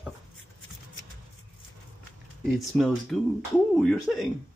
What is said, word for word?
It smells good. Ooh, you're saying?